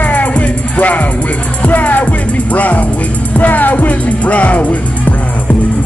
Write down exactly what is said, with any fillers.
Ride with me, ride with me, ride with me, ride with me, ride with me, ride with me, ride with me.